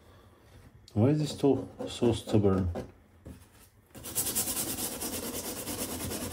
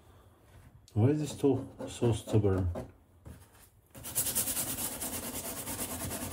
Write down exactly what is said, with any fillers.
Why is this so, so stubborn?